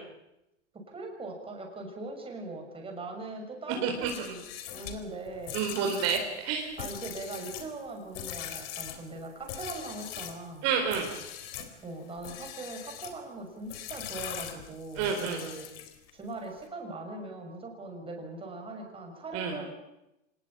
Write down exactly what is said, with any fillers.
어 풀릴 것 같다. 약간 좋은 취미인 것 같아. 야, 나는 또 다른 취미 있는데, 음, 뭔데? 아, 이게 내가 유튜브만 보는 게 아니라 약간 좀 내가 카페 간다고 했잖아. 응, 응, 어, 나는 사실 카페 가는 거 진짜 좋아해가지고, 응, 응, 그 주말에 시간 많으면 무조건 내가 운전을 하니까 차를 응.